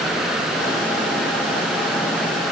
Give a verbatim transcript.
(no speech)